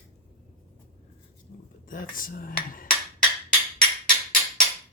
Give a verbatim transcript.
But that side.